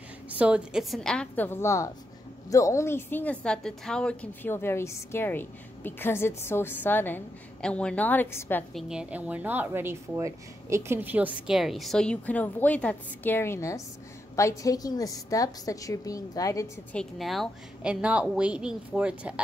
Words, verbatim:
So it's an act of love. The only thing is that the tower can feel very scary because it's so sudden and we're not expecting it and we're not ready for it. It can feel scary. So you can avoid that scariness by taking the steps that you're being guided to take now and not waiting for it to